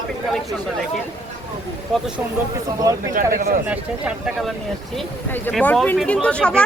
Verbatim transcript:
কালেকশনটা দেখেন কত সুন্দর কিছু বল পেন কালেকশন আসছে, চারটা কালার নিয়ে আসছি। এই যে বল পেন কিন্তু সবার